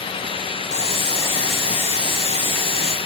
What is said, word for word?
(no speech)